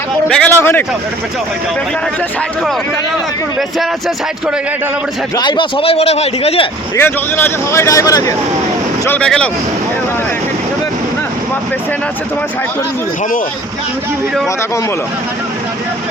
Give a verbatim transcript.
Driver সবাই বড় ভাই, ঠিক আছে? এখানে যতজন আছে সবাই ড্রাইভার আছে। চল ব্যাগে লাও। তোমার পেশেন্ট আছে, তোমার সাইড করে দিও। থামো, তুমি কি ভিডিও কথা কম বলো।